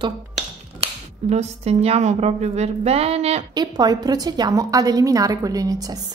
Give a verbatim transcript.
lo stendiamo proprio per bene e poi procediamo ad eliminare quello in eccesso.